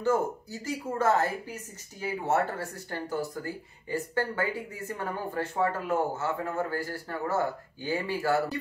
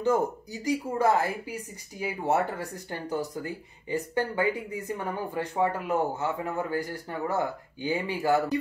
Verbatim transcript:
ఉందో ఇది కూడా I P sixty eight water రెసిస్టెంట్తో వస్తుంది. ఎస్ పెన్ బయటికి తీసి మనము ఫ్రెష్ వాటర్లో హాఫ్ అన్ అవర్ వేసేసినా కూడా ఏమీ కాదు.